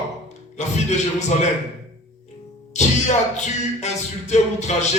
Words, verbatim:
la fille de Jérusalem, qui as-tu insulté, outragé